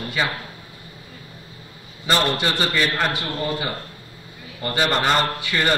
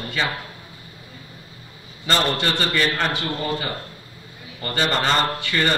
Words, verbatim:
一下。那我就这边按住 Alt， 我再把它确认。